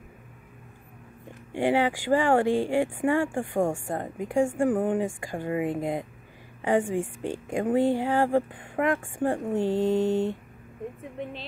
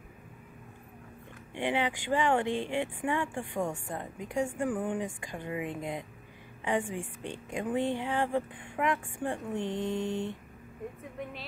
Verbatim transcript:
In actuality, it's not the full sun because the moon is covering it as we speak. And we have approximately... It's a banana.